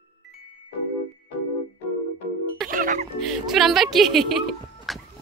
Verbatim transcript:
줄 안 밟기.